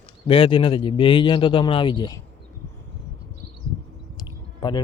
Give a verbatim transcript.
બેહતી નથી, બેસી જાય તો હમણાં આવી જાય.